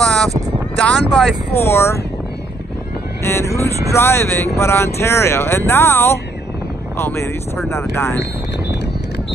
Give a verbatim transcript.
Left, down by four, and who's driving but Ontario? And now, oh man, he's turned on a dime.